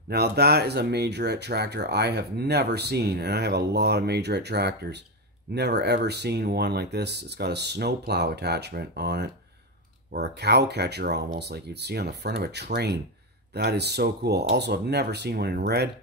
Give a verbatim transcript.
Now that is a majorette tractor I have never seen, and I have a lot of majorette tractors. Never ever seen one like this. It's got a snowplow attachment on it, or a cow catcher almost, like you'd see on the front of a train. That is so cool. Also, I've never seen one in red.